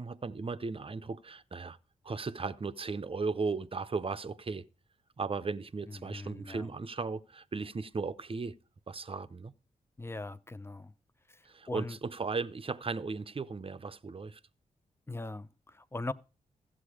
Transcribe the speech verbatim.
hat man immer den Eindruck, na ja, kostet halt nur zehn Euro und dafür war's okay. Aber wenn ich mir zwei Stunden Mhm, Film ja. anschaue, will ich nicht nur okay was haben, ne? Ja, genau. Und Und und vor allem, ich habe keine Orientierung mehr, was wo läuft. ja, und noch